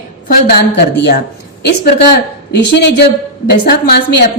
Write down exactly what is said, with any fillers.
फल दान कर दिया। इस प्रकार ऋषि ने जब बैसाख मास में